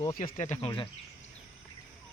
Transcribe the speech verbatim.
Coffee estate ആണ് ഇവിടെ.